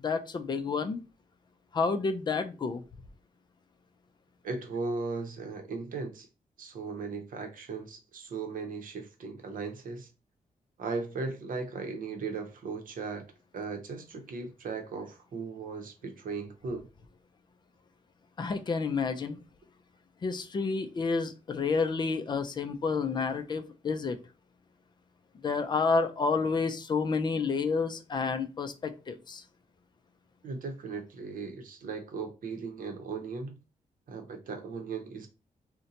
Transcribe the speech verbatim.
That's a big one. How did that go? It was uh, intense. So many factions, so many shifting alliances. I felt like I needed a flow chart uh, just to keep track of who was betraying whom. I can imagine. History is rarely a simple narrative, is it? There are always so many layers and perspectives. Yeah, definitely, it's like uh, peeling an onion, uh, but the onion is